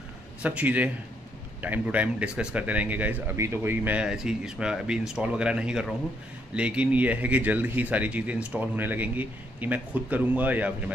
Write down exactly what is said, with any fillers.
सब चीज़ें time to time discuss करते रहेंगे गाइज। अभी तो कोई मैं ऐसी इसमें अभी इंस्टॉल वगैरह नहीं कर रहा हूँ, लेकिन ये है कि जल्द ही सारी चीज़ें इंस्टॉल होने लगेंगी कि मैं खुद करूँगा या फिर मैं